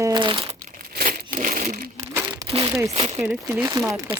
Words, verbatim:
Buradaysa şöyle Filiz markası.